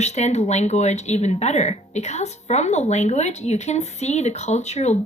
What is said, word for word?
understand the language even better, because from the language you can see the cultural